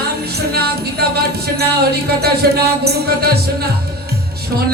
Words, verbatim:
শোনা, গীতা পাঠ শোনা, হরিকথা শোনা, গুরুকথা শোনা।